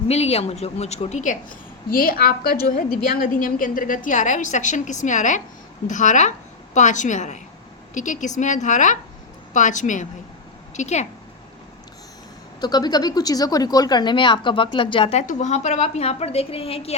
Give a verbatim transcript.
मिल गया मुझे मुझको, ठीक है। ये आपका जो है दिव्यांग अधिनियम के अंतर्गत ही आ रहा है। सेक्शन किस में आ रहा है? धारा पाँच में आ रहा है, ठीक है। किस में है? धारा पाँच में है भाई, ठीक है। तो कभी कभी कुछ चीज़ों को रिकॉल करने में आपका वक्त लग जाता है। तो वहाँ पर अब आप यहाँ पर देख रहे हैं कि